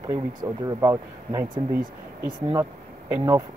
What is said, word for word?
three weeks or there about nineteen days is not enough